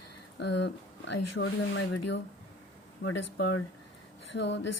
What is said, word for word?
uh, I showed you in my video what is Perl. So this